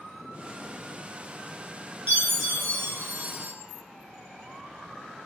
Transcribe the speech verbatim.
(no speech)